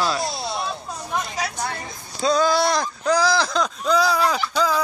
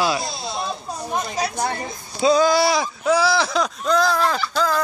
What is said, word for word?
Ah, ah, ah, ah, ah.